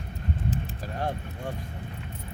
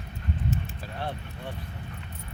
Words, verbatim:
Parado,